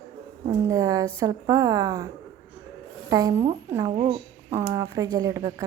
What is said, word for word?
ಒಂದು ಸ್ವಲ್ಪ ಟೈಮು ನಾವು ಫ್ರಿಜ್ಜಲ್ಲಿ ಇಡಬೇಕು.